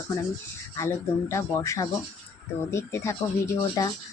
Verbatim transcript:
এখন আমি আলুর দমটা বসাবো, তো দেখতে থাকো ভিডিওটা।